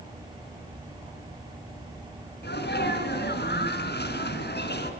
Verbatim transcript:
(no speech)